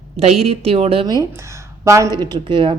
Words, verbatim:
தைரியத்தோடவே வாழ்ந்துக்கிட்டு இருக்கு.